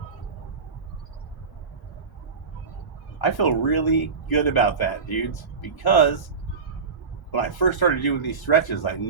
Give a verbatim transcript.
I feel really good about that, dudes, because when I first started doing these stretches, I